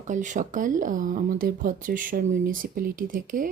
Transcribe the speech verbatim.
সকাল সকাল আমাদের ভদ্রেশ্বর মিউনিসিপ্যালিটি থেকে